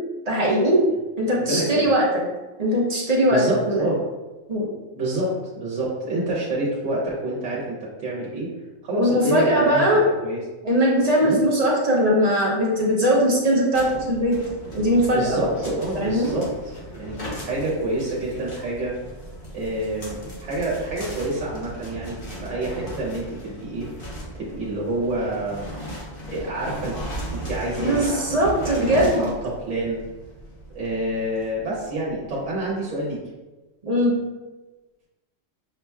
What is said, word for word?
ده حقيقي. انت كده بتشتري كده. وقتك، انت بتشتري وقتك بالظبط من. اه. مم. بالظبط بالظبط، انت اشتريت وقتك وانت عارف انت بتعمل ايه، خلاص الدنيا والمفاجأة قدامك بقى تبقى كويسة. انك بتعمل فلوس اكتر لما بت... بتزود السكيلز بتاعتك في البيت. ودي مفاجأة بقى. بالظبط اه فاهمني؟ بالظبط. يعني حاجة كويسة جدا، حاجة آه، حاجة حاجة كويسة عامة يعني في أي حتة، إن أنت تبقي إيه، تبقي اللي هو آه، عارفة أنت عايزة إيه، بالظبط تعملي بجد. حاطة بلان. آه، بس يعني طب أنا عندي سؤال ليكي. مم.